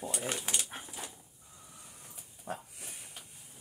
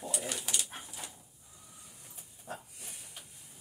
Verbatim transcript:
Boy,